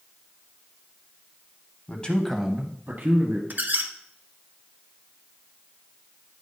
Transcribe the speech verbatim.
The toucan accused